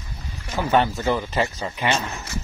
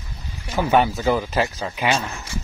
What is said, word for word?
Sometimes I go to text our camera.